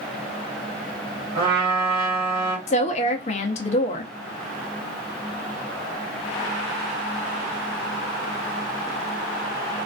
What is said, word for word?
So Eric ran to the door.